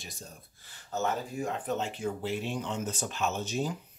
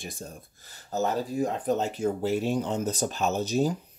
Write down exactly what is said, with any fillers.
yourself. A lot of you, I feel like you're waiting on this apology.